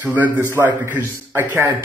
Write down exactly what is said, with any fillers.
to live this life because I can't